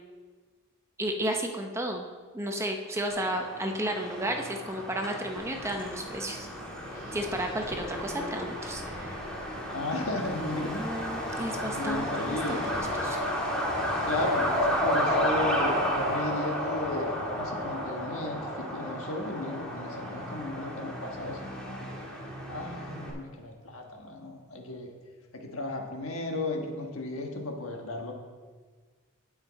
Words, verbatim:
Y, y así con todo. No sé, si vas a alquilar un lugar, si es como para matrimonio, te dan unos precios. Si es para cualquier otra cosa, te dan otros. Es bastante, bastante costoso. Hay que, hay que trabajar primero, hay que construir esto para poder darlo